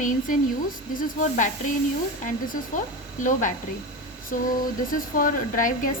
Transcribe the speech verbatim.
mains in use, this is for battery in use, and this is for low battery. So this is for drive gas